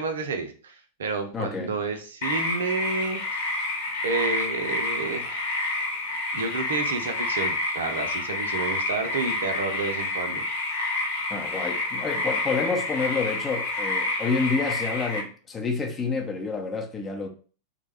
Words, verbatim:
más de series, pero cuando okay. es cine, eh, yo creo que ciencia ficción, la ciencia ficción me gusta harto y terror de vez en cuando. Ah, guay. Podemos ponerlo, de hecho, eh, hoy en día se habla de, se dice cine, pero yo la verdad es que ya lo